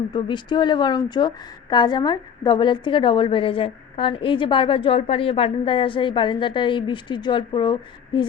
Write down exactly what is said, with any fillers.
তো বৃষ্টি হলে বরঞ্চ কাজ আমার ডবলের থেকে ডবল বেড়ে যায়, কারণ এই যে বারবার জল পাড়িয়ে বারান্দায় আসা, এই বারান্দাটা এই বৃষ্টির জল পুরো ভিজে